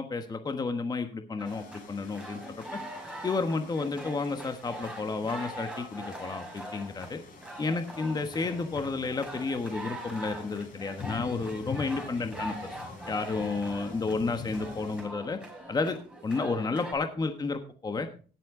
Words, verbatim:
பேசல. கொஞ்சம் கொஞ்சமா இப்படி பண்ணணும், அப்படி பண்ணணும் அப்படின்னு சொல்றப்ப, இவர் மட்டும் வந்துட்டு வாங்க சார் சாப்பிட போலாம், வாங்க சார் டீ குடிக்க போலாம் அப்படி இப்படிங்கிறாரு. எனக்கு இந்த சேர்ந்து போறதுல எல்லாம் பெரிய ஒரு விருப்பம்லாம் இருந்தது கிடையாது. நான் ஒரு ரொம்ப இண்டிபெண்டன்ட்டான பெர்சன். யாரும் இந்த ஒண்ணா சேர்ந்து போணுங்கிறதுல அதாவது ஒண்ணா ஒரு நல்ல பழக்கம் இருக்குங்கிறப்ப போவேன்.